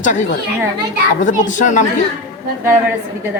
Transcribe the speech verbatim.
চাকরি করে? হ্যাঁ। আপনাদের প্রতিষ্ঠানের নাম কি?